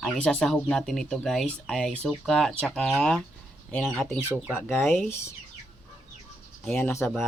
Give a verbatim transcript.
Ang isasahog natin ito guys ay suka, tsaka ayan ang ating suka guys. Ayan, nasa